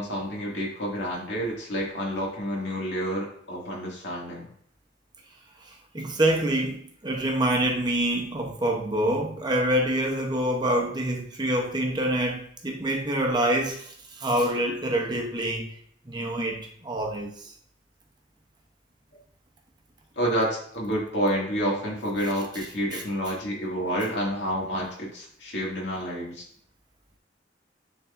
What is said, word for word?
something you take for granted. It's like unlocking a new layer of understanding. Exactly. It reminded me of a book I read years ago about the history of the internet. It made me realize how rel- relatively new it all is. Oh, that's a good point. We often forget how quickly technology evolved and how much it's shaped in our lives.